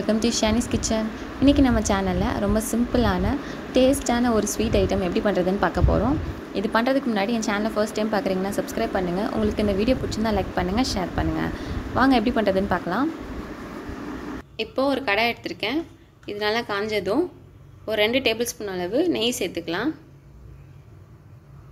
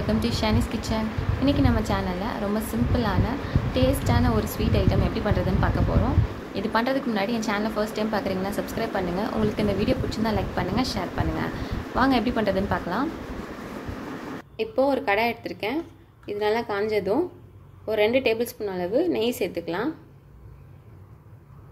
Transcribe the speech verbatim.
Welcome to ஷானிஸ் kitchen. இன்றைக்கி நம்ம சேனலில் ரொம்ப சிம்பிளான டேஸ்ட்டான ஒரு ஸ்வீட் ஐட்டம் எப்படி பண்ணுறதுன்னு பார்க்க போகிறோம். இது பண்ணுறதுக்கு முன்னாடி என் சேனலை ஃபர்ஸ்ட் டைம் பார்க்குறீங்கன்னா சப்ஸ்கிரைப் பண்ணுங்கள். உங்களுக்கு இந்த வீடியோ பிடிச்சிருந்தால் லைக் பண்ணுங்கள், ஷேர் பண்ணுங்கள். வாங்க எப்படி பண்ணுறதுன்னு பார்க்கலாம். இப்போது ஒரு கடாய் எடுத்திருக்கேன். இது நல்லா காஞ்சதும் ஒரு ரெண்டு டேபிள் ஸ்பூன் அளவு நெய் சேர்த்துக்கலாம்.